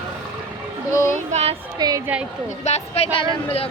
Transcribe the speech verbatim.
তো বাস পেয়ে যাই, তো যদি বাস পাই তাহলে আমরা যাব।